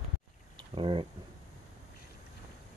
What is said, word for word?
All right.